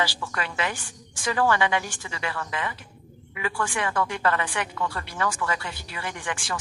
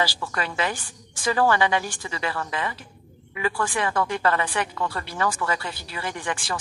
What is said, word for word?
pour Coinbase, selon un analyste de Berenberg, le procès intenté par la S E C contre Binance pourrait préfigurer des actions